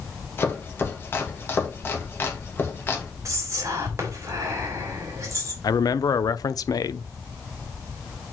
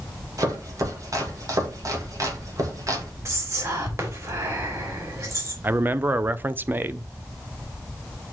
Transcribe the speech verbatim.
Subverse. I remember a reference made.